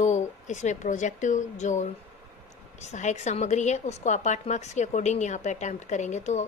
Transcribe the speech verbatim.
तो इसमें प्रोजेक्टिव जो सहायक सामग्री है उसको आप आठ मार्क्स के अकॉर्डिंग यहाँ पे अटैम्प्ट करेंगे तो